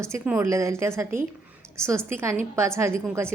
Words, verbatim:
स्वस्तिक मोडलं जाईल. त्यासाठी स्वस्तिक आणि पाच हळदी कुंकाचे